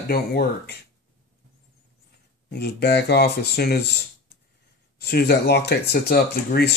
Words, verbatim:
don't work. We'll just back off as soon as, as soon as that Loctite sets up. The grease